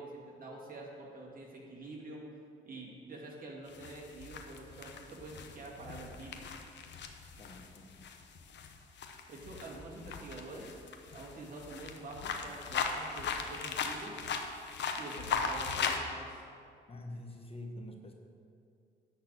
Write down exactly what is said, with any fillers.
da o sea cuando no tienes equilibrio, y ya sabes que al no tener equilibrio pues te puedes quedar para el equilibrio. De hecho, algunos investigadores han utilizado sonidos bajos para el equilibrio y el